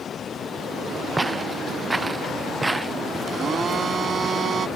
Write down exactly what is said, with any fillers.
(no speech)